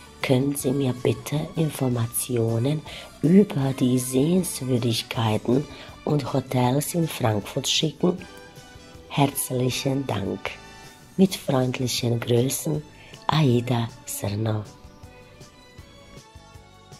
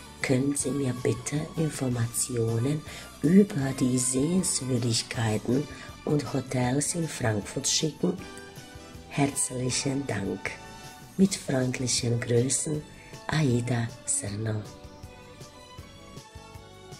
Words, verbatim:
Können Sie mir bitte Informationen über die Sehenswürdigkeiten und Hotels in Frankfurt schicken? Herzlichen Dank. Mit freundlichen Grüßen, Aida Serno.